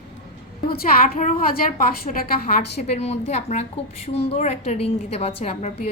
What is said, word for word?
হচ্ছে আঠারো হাজার পাঁচশো টাকা হার্ট শেপের মধ্যে আপনারা খুব সুন্দর একটা রিং দিতে পারছেন আপনার প্রিয়